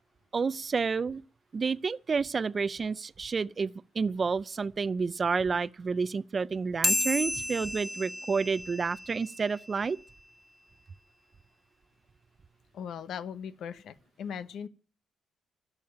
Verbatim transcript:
Also, do you think their celebrations should ev- involve something bizarre like releasing floating lanterns filled with recorded laughter instead of light? Well, that would be perfect. Imagine